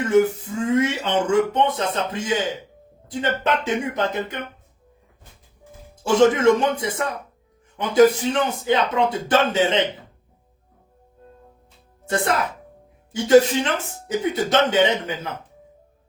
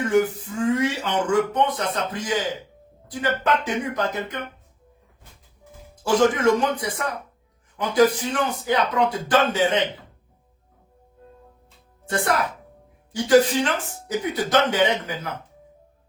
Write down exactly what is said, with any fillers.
le fruit en réponse à sa prière. Tu n'es pas tenu par quelqu'un. Aujourd'hui, le monde, c'est ça. On te finance et après on te donne des règles. C'est ça. Ils te financent et puis ils te donnent des règles maintenant.